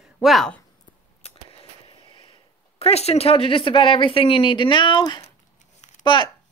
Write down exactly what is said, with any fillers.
Well, Christian told you just about everything you need to know, but